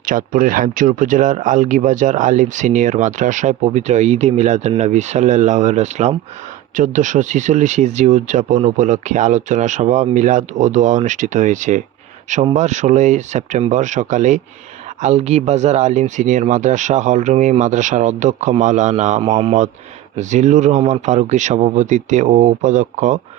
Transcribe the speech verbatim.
চাঁদপুরের হাইমচর উপজেলার আলগীবাজার আলিম সিনিয়র মাদ্রাসায় পবিত্র ঈদে মিলাদুন্নবী সাল্লাল্লাহু আলাইহি ওয়াসাল্লাম চোদ্দশো ছিচল্লিশ হিজরি উদযাপন উপলক্ষে আলোচনা সভা, মিলাদ ও দোয়া অনুষ্ঠিত হয়েছে। সোমবার ষোলোই সেপ্টেম্বর সকালে আলগীবাজার আলিম সিনিয়র মাদ্রাসা হলরুমে মাদ্রাসার অধ্যক্ষ মাওলানা মোহাম্মদ জিল্লুর রহমান ফারুকীর সভাপতিত্বে ও উপাধ্যক্ষ